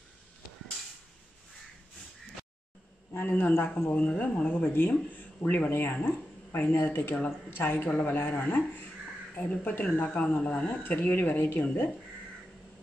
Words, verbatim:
ഞാനിന്ന് ഉണ്ടാക്കാൻ പോകുന്നത് മുളക് ബജിയും ഉള്ളിവടയാണ്. വൈകുന്നേരത്തേക്കുള്ള ചായക്കുള്ള പലഹാരമാണ്. എളുപ്പത്തിൽ ഉണ്ടാക്കാവുന്നതാണ്. ചെറിയൊരു വെറൈറ്റി ഉണ്ട്.